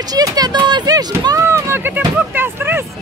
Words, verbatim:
cinci sute douăzeci! Mamă, câte fructe a strâns!